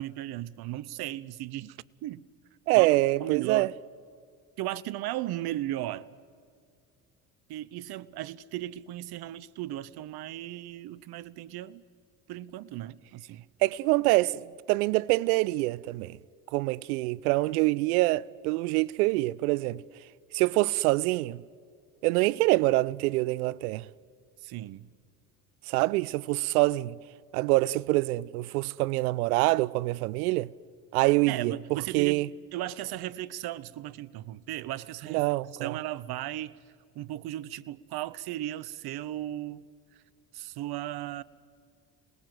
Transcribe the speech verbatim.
me perdendo. Tipo, eu não sei decidir. É, pois é. Eu acho que não é o melhor. Isso é, a gente teria que conhecer realmente tudo. Eu acho que é o, mais, o que mais atendia por enquanto, né? Assim. É que acontece, também dependeria também. Como é que, pra onde eu iria, pelo jeito que eu iria. Por exemplo, se eu fosse sozinho, eu não ia querer morar no interior da Inglaterra. Sim. Sabe? Se eu fosse sozinho. Agora, se eu, por exemplo, eu fosse com a minha namorada ou com a minha família, aí eu iria. É, porque. Teria, eu acho que essa reflexão, desculpa te interromper, eu acho que essa reflexão não, claro. ela vai um pouco junto, tipo, qual que seria o seu. Sua.